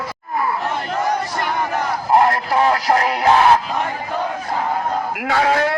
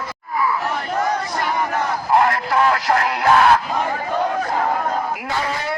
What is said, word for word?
হয়তো সরিয়া নারে